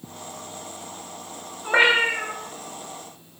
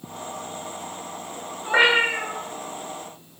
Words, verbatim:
(no speech)